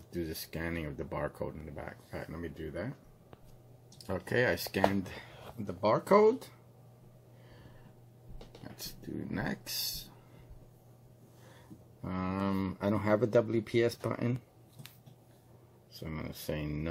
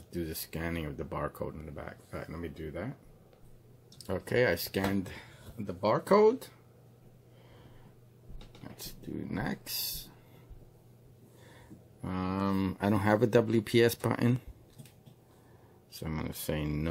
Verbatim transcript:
do the scanning of the barcode in the back. All right, let me do that. Okay, I scanned the barcode. Let's do next. Um, I don't have a W P S button, so I'm going to say no.